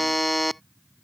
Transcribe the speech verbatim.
(no speech)